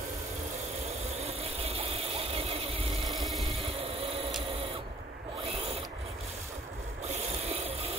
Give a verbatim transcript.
(no speech)